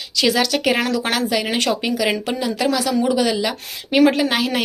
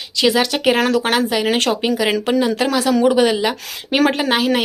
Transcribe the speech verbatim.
शेजारच्या किराणा दुकानात जाईन आणि शॉपिंग करेन, पण नंतर माझा मूड बदलला. मी म्हटलं नाही नाही